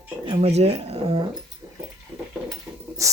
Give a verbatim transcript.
म्हणजे